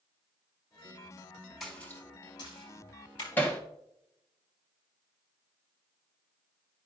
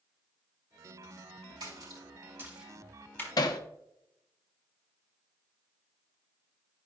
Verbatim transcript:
(no speech)